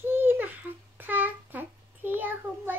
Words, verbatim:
حين حتى تأتيهم